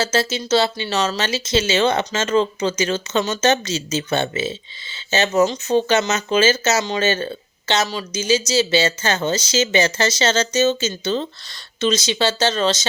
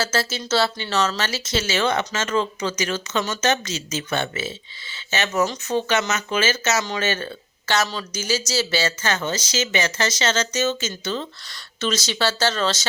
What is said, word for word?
পাতা কিন্তু আপনি নর্মালি খেলেও আপনার রোগ প্রতিরোধ ক্ষমতা বৃদ্ধি পাবে এবং পোকামাকড়ের কামড়ের কামড় দিলে যে ব্যথা হয় সে ব্যথা সারাতেও কিন্তু তুলসী পাতার রস